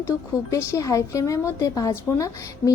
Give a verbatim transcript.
কিন্তু খুব বেশি হাই ফ্লেমের মধ্যে ভাজবো না।